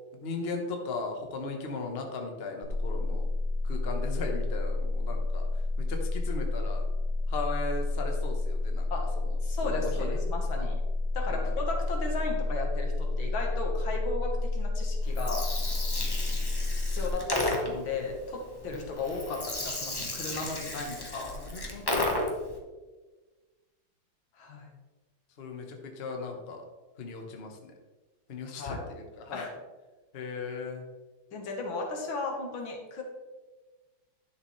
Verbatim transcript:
人間とか他の生き物の中みたいなところの空間デザインみたいなのもなんかめっちゃ突き詰めたら反映されそうですよね。なんかそのそうですそうです、まさに。だからプロダクトデザインとかやってる人って意外と解剖学的な知識が必要だったりするので取ってる人が多かった気がしますね、車のデザインとか。はい、それめちゃくちゃなんか腑に落ちますね。腑に落ちたっていうか、はい、はい、へえ。全然でも私は本当にく